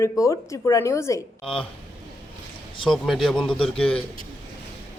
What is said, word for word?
Report Tripura news eight. সব media বন্ধুদেরকে